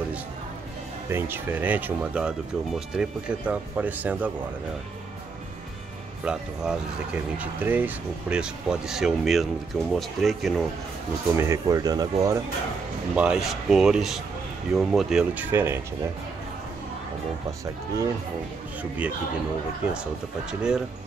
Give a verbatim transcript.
Bem diferente uma da, do que eu mostrei, porque tá aparecendo agora, né? Prato raso, esse aqui é vinte e três. O preço pode ser o mesmo do que eu mostrei, que não não tô me recordando agora, mas cores e um modelo diferente, né? Então vamos passar aqui, vamos subir aqui de novo aqui nessa outra prateleira.